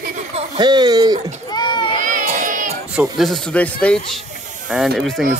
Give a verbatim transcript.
Hey! So this is today's stage, and everything is